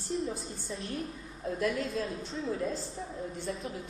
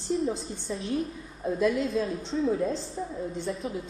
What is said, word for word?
Lorsqu'il s'agit d'aller vers les plus modestes, des acteurs de